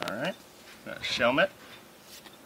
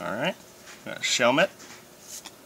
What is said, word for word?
All right, shell mitt.